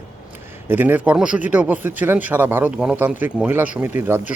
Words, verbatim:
এদিনের কর্মসূচিতে উপস্থিত ছিলেন সারা ভারত গণতান্ত্রিক মহিলা সমিতির রাজ্য